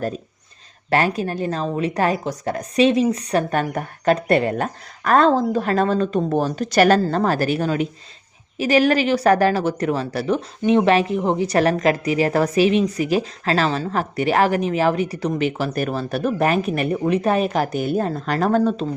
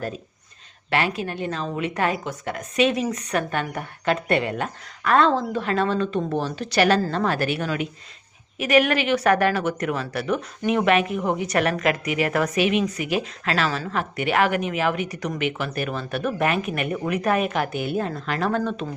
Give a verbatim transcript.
ಸರಿ, ಬ್ಯಾಂಕಿನಲ್ಲಿ ನಾವು ಉಳಿತಾಯಕ್ಕೋಸ್ಕರ ಸೇವಿಂಗ್ಸ್ ಅಂತ ಅಂತ ಕಟ್ತೇವೆ ಅಲ್ಲ, ಆ ಒಂದು ಹಣವನ್ನು ತುಂಬುವಂಥ ಚಲನ್ನ ಮಾದರಿ. ಈಗ ನೋಡಿ, ಇದೆಲ್ಲರಿಗೂ ಸಾಧಾರಣ ಗೊತ್ತಿರುವಂಥದ್ದು. ನೀವು ಬ್ಯಾಂಕಿಗೆ ಹೋಗಿ ಚಲನ್ ಕಟ್ತೀರಿ ಅಥವಾ ಸೇವಿಂಗ್ಸಿಗೆ ಹಣವನ್ನು ಹಾಕ್ತೀರಿ. ಆಗ ನೀವು ಯಾವ ರೀತಿ ತುಂಬಬೇಕು ಅಂತ ಇರುವಂಥದ್ದು, ಬ್ಯಾಂಕಿನಲ್ಲಿ ಉಳಿತಾಯ ಖಾತೆಯಲ್ಲಿ ಹಣ ಹಣವನ್ನು ತುಂಬ